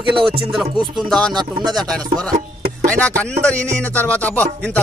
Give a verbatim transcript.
Kilo వచ్చిందిలో కూస్తుందా అన్నట్టు ఉన్నది అట ఆయన స్వర. అయినాక అందరు ఈయన తర్వాత అబ్బా ఇంత